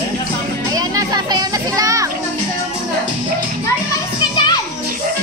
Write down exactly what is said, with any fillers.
Ayan na, sasayaw na sila.